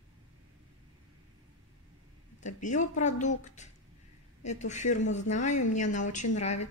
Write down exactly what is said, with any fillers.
Это биопродукт. Эту фирму знаю, мне она очень нравится.